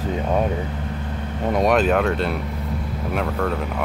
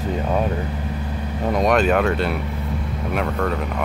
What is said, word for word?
The otter. I don't know why the otter didn't. I've never heard of an otter.